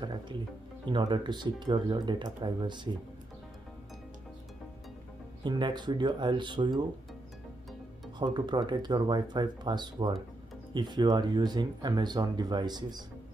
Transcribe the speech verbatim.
correctly in order to secure your data privacy. In next video, I'll show you how to protect your Wi-Fi password if you are using Amazon devices.